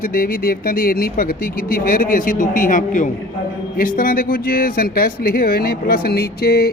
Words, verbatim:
ਦੇਵੀ ਦੇਵਤਿਆਂ ਦੀ ਇੰਨੀ ਭਗਤੀ ਕੀਤੀ ਫਿਰ ਵੀ ਅਸੀਂ ਦੁਖੀ ਹਾਂ ਕਿਉਂ? ਇਸ ਤਰ੍ਹਾਂ ਦੇ ਕੁਝ ਸੈਂਟੈਂਸ ਲਿਖੇ ਹੋਏ ਨੇ। ਪਲੱਸ ਨੀਚੇ